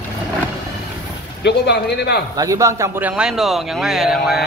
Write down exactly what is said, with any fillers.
Cukup bang, segini bang. Lagi bang, campur yang lain dong, yang lain, iya. yang lain.